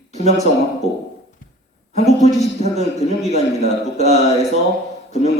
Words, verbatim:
투명성 확보. 한국토지신탁은 금융기관입니다. 국가에서 금융